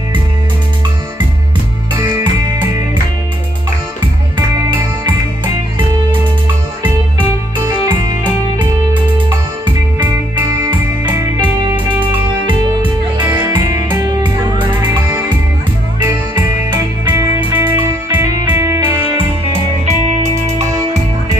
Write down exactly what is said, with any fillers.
(no speech)